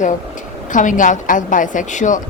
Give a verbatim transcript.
So coming out as bisexual